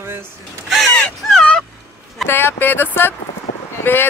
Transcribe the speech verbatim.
Vez. Te apēda sat. Pēda.